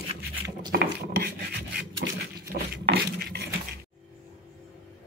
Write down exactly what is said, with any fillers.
(no speech)